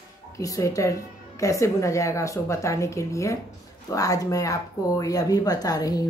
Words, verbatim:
कि स्वेटर कैसे बुना जाएगा सो बताने के लिए। तो आज मैं आपको यह भी बता रही